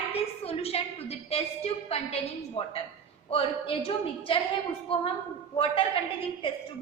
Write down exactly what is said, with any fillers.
add this solution to the test tube containing water। और ये जो मिक्सचर है उसको हम वाटर कंटेनिंग टेस्ट ट्यूब